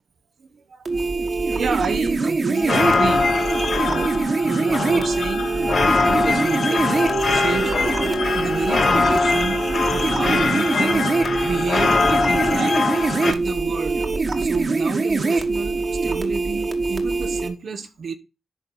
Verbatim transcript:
Yeah, I agree. I agree. Uh, what you're saying, because we need to change in the very foundation of how we think, behave, and interact with the world. So, without emotional stability, even the simplest day